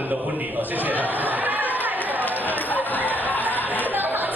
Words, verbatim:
的婚礼哦，谢谢。